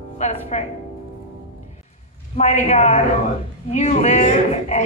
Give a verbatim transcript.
Let us pray. Mighty God, you live and